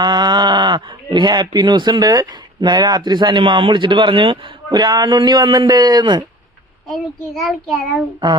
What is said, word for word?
ഒരു happy news ഉണ്ട്. ഇന്നലെ രാത്രി സനിമാമ വിളിച്ചിട്ട് പറഞ്ഞു ഒരു ആണുണ്ണി വന്നിട്ടുണ്ട് എന്ന്.